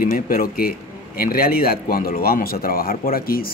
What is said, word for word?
pero que en realidad cuando lo vamos a trabajar por aquí